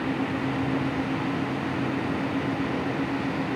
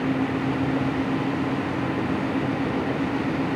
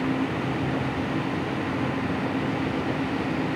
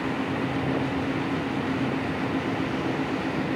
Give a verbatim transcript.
(no speech)